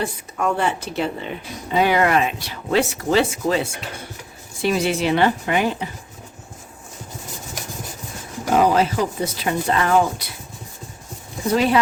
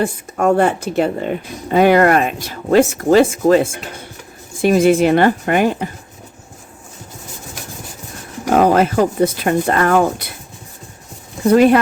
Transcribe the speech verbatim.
Whisk all that together. Alright, whisk, whisk, whisk. Seems easy enough, right? Oh, I hope this turns out. Because we have